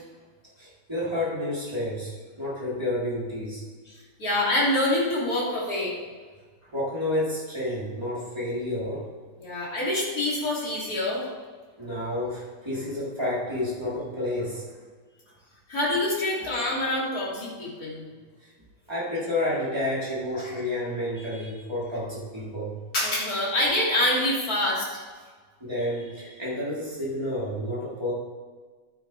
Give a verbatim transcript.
Your heart needs rest, not repair duties. Yeah, I'm learning to walk away. Walking away is strength, not failure. Yeah, I wish peace was easier. Now, peace is a practice, not a place. How do you stay calm around toxic people? I prefer I detach emotionally and mentally for toxic people. Uh-huh. I get angry fast. Then, anger is a signal, not a